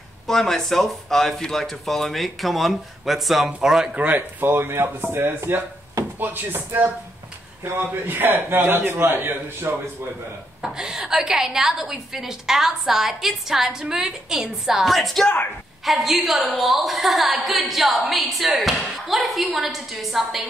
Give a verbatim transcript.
by myself. Uh, if you'd like to follow me, come on. Let's um. All right, great. Following me up the stairs. Yep. Watch your step. Come on, yeah. No, that's yeah, right. Yeah, the show is way better. Okay, now that we've finished outside, it's time to move inside. Let's go. Have you got a wall? Good job. Me too. What if you wanted to do something